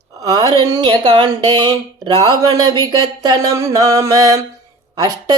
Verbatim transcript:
आरण्यकाण्डे रावणविघत्तनं नाम अष्ट